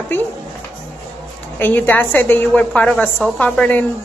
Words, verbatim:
Happy? And your dad said that you were part of a soap opera in